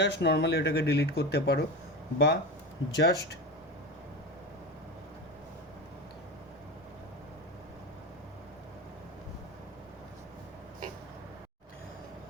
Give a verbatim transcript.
just normally এটাকে delete করতে পারো বা জাস্ট